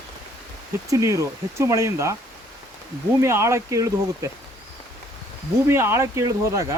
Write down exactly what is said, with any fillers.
ಹೆಚ್ಚು ನೀರು ಹೆಚ್ಚು ಮಳೆಯಿಂದ ಭೂಮಿಯ ಆಳಕ್ಕೆ ಇಳಿದು ಹೋಗುತ್ತೆ. ಭೂಮಿಯ ಆಳಕ್ಕೆ ಇಳಿದು ಹೋದಾಗ